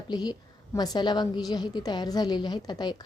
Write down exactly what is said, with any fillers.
आपली ही मसाला वांगी जी आहे ती तयार झालेली आहेत. आता एक